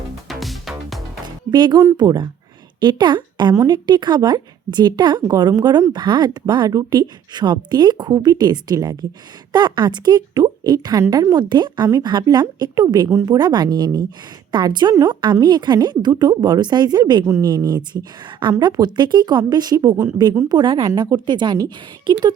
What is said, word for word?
বেগুন পোড়া এটা এমন একটি খাবার যেটা গরম গরম ভাত বা রুটি সব দিয়েই খুবই টেস্টি লাগে। তা আজকে একটু এই ঠান্ডার মধ্যে আমি ভাবলাম একটু বেগুন পোড়া বানিয়ে নিই। তার জন্য আমি এখানে দুটো বড় সাইজের বেগুন নিয়ে নিয়েছি। আমরা প্রত্যেকেই কম বেশি বেগুন বেগুন পোড়া রান্না করতে জানি, কিন্তু